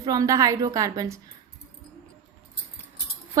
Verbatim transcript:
from the hydrocarbons.